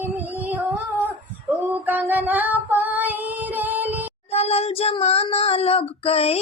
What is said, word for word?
हो कंगना पाई रेली दलल जमाना लोग कई